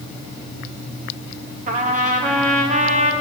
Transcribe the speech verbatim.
(no speech)